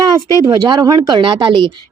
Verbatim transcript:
हस्ते ध्वजारोहण करण्यात आले।